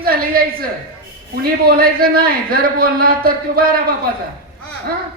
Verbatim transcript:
झालं यायचं, कुणी बोलायचं नाही, जर बोलला तर तो बारा बापाचा.